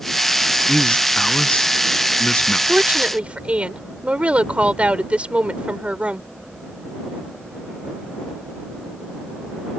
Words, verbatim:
Ooh, Alice, Miss Mouse. Fortunately for Anne, Marilla called out at this moment from her room.